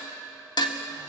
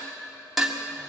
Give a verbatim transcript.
(no speech)